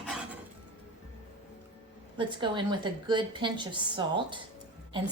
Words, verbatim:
Let's go in with a good pinch of salt and